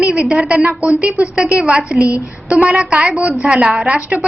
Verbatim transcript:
विद्यार्थ्यांना कोणती पुस्तके वाचली, तुम्हाला काय बोध झाला, राष्ट्रपती